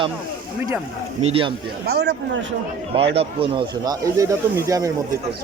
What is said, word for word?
Medium medium pair বারোটা পনেরোশো বারোটা পনেরোশো না, এই যে এটা তো মিডিয়ামের মধ্যে করছে।